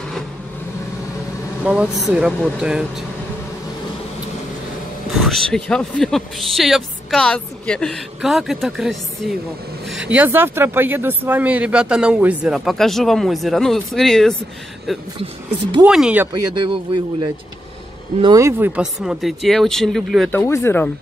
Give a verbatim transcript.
Молодцы, работают. Боже, я вообще я в сказке. Как это красиво. Я завтра поеду с вами, ребята, на озеро. Покажу вам озеро. Ну, с, с, с Бонни я поеду его выгулять. Ну и вы посмотрите. Я очень люблю это озеро.